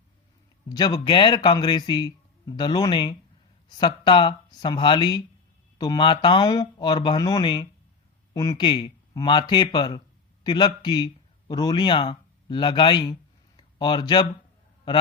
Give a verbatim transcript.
जब गैर कांग्रेसी दलों ने सत्ता संभाली तो माताओं और बहनों ने उनके माथे पर तिलक की रोलियां लगाईं और जब